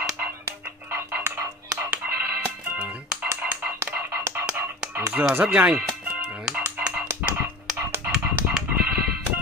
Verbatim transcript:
Đấy. Rửa rất nhanh. Đấy.